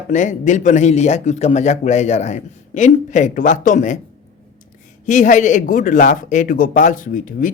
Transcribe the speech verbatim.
अपने दिल पर नहीं लिया कि उसका मजाक उड़ाया जा रहा है। इन फैक्ट वास्तव में he had a good laugh at Gopal sweet